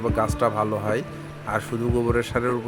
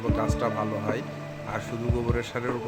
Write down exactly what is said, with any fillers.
গাছটা ভালো হয়। আর শুধু গোবরের সারের উপর